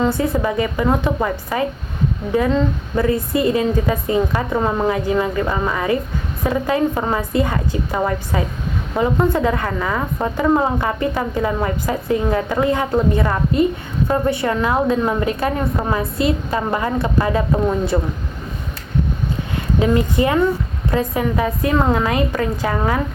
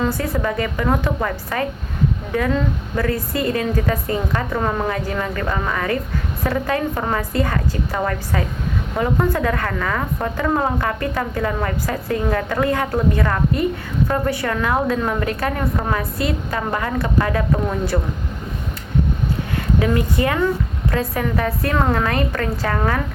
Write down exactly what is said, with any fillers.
Fungsi sebagai penutup website dan berisi identitas singkat Rumah Mengaji Maghrib Al-Ma'arif serta informasi hak cipta website. Walaupun sederhana, footer melengkapi tampilan website sehingga terlihat lebih rapi, profesional, dan memberikan informasi tambahan kepada pengunjung. Demikian presentasi mengenai perencanaan